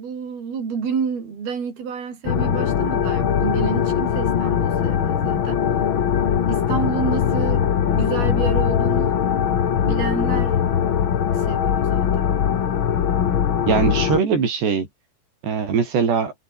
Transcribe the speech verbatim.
Bunu bugünden itibaren sevmeye başlamadılar. Bugün gelen hiç kimse İstanbul'u sevmez zaten. İstanbul'un nasıl güzel bir yer olduğunu bilenler seviyor zaten. Yani şöyle bir şey. e, mesela